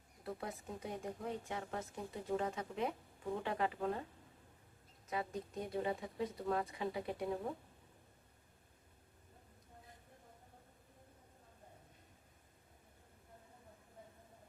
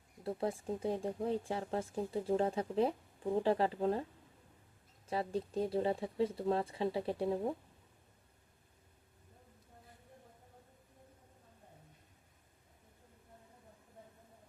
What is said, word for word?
দুপাশ কিন্তু এই দেখো এই চার পাশ কিন্তু জোড়া থাকবে, পুরোটা কাটবো না, চারদিক দিয়ে জোড়া থাকবে, শুধু মাঝখানটা কেটে নেব।